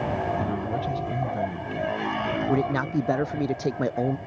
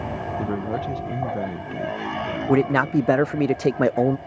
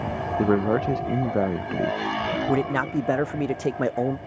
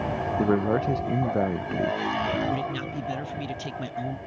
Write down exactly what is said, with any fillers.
The revert is invariably. Would it not be better for me to take my own